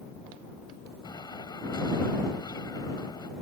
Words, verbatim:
(no speech)